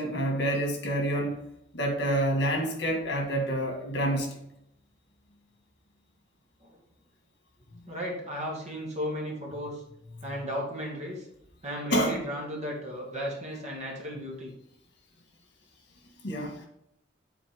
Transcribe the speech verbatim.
uh, various carry on that uh, landscape at that uh, dramatic. Right, I have seen so many photos and documentaries. I am really drawn to that uh, vastness and natural beauty. Yeah.